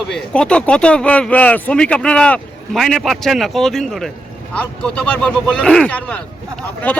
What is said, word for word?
কত কত শ্রমিক আপনারা মাইনে পাচ্ছেন না কতদিন ধরে? আর কতবার বলবো, বললাম চার মাস।